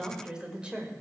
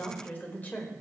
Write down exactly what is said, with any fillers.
doctors of the church.